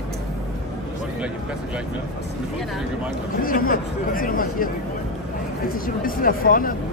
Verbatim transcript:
Wollt ihr gleich die Presse gleich mit? Mit uns hier gemeinsam? Kommen Sie nochmal, kommen Sie nochmal hier. Jetzt ein bisschen nach vorne.